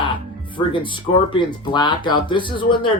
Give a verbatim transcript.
Friggin' Scorpions blackout. This is when they're